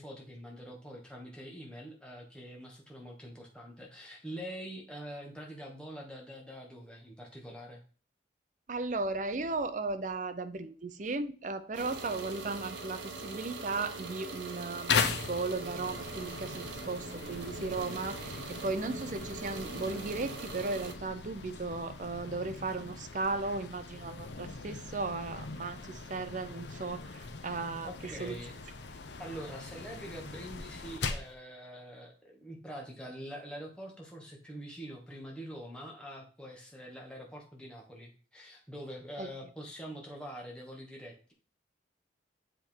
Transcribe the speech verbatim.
foto che manderò poi tramite email, eh, che è una struttura molto importante. Lei eh, in pratica vola da, da- da dove in particolare? Allora, io eh, da, da Brindisi, eh, però stavo valutando anche la possibilità di un eh, volo da Roma, quindi in caso mi sposto Brindisi-Roma, e poi non so se ci siano voli diretti, però in realtà dubito, eh, dovrei fare uno scalo, immagino a Londra stesso, a Manchester, non so eh, che soluzione. Ok, allora se lei vive a Brindisi, eh, in pratica l- l'aeroporto forse più vicino prima di Roma, eh, può essere l- l'aeroporto di Napoli, dove Ok. eh, possiamo trovare dei voli diretti